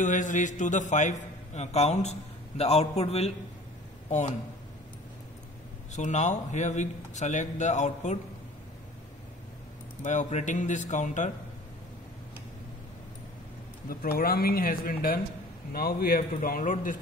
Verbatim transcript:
has reached to the five uh, counts, the output will on. So now here we select the output by operating this counter. The programming has been done. Now we have to download this